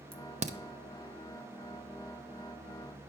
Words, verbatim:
(no speech)